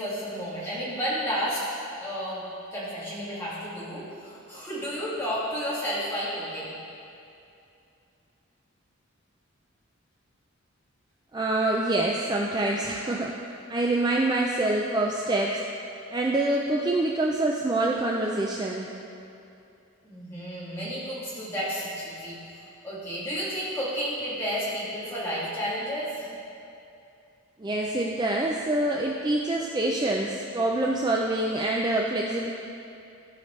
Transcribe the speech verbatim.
moment. I mean, one last uh, confession you will have to do. Do you talk to yourself while cooking? Uh, yes, sometimes I remind myself of steps, and uh, cooking becomes a small conversation. Mhm. Many cooks do that secretly. Okay. Do you think cooking prepares people for life challenges? Yes, it does. Uh, it teaches patience, problem solving, and uh, flexibility.